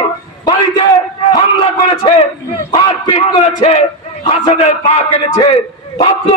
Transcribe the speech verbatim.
বাড়িতে হামলা করেছে, মারপিট করেছে, হাসানের পা কেটেছে।